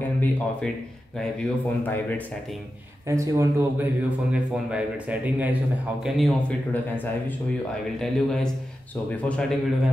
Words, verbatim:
can be off it guys. Vivo phone vibrate setting. Friends, you want to off guys Vivo phone के phone vibrate setting guys. So how can you off it today friends? I will show you. I will tell you guys. So before starting video